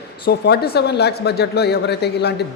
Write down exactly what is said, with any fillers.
so forty seven lakhs బడ్జెట్లో ఎవరైతే ఇలాంటి